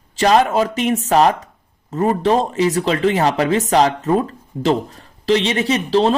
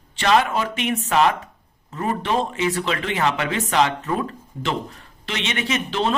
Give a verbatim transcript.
चार और तीन सात, रूट दो इज इक्वल टू यहां पर भी सात रूट दो। तो ये देखिए दोनों